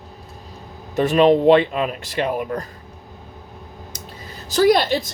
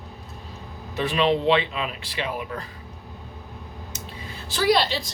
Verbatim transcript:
There's no white on Excalibur. So yeah, it's